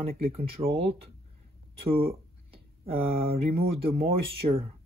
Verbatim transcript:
electronically controlled to uh, remove the moisture